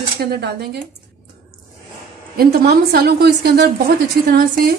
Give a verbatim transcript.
इसके अंदर डाल देंगे। इन तमाम मसालों को इसके अंदर बहुत अच्छी तरह से